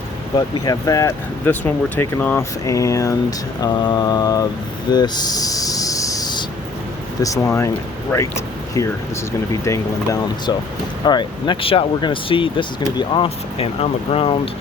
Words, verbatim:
But we have that. This one we're taking off, and uh, this this line right here. This is going to be dangling down. So, all right, next shot we're going to see. This is going to be off and on the ground.